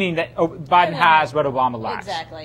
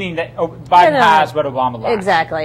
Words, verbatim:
that Biden yeah, no, has what Obama lacks. Exactly.